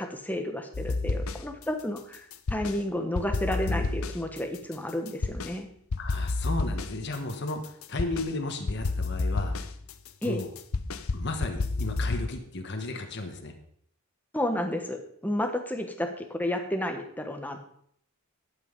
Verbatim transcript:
かつセールがしてるっていう、このふたつのタイミングを逃せられないっていう気持ちがいつもあるんですよね。ああ、そうなんですね。じゃあもうそのタイミングでもし出会った場合は、ええ、まさに今買い時っていう感じで買っちゃうんですね。そうなんです。また次来た時これやってないだろうな